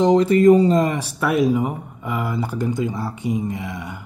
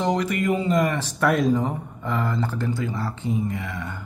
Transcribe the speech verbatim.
So ito yung uh, style, no? Uh, nakaganto yung aking uh,